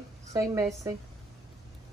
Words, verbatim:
sei mesi.